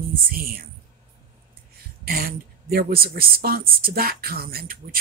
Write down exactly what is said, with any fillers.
Chinese hand. And there was a response to that comment, which